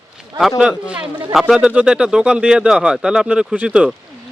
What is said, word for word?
আপনার আপনাদের যদি একটা দোকান দিয়ে দেওয়া হয় তাহলে আপনারা খুশি তো?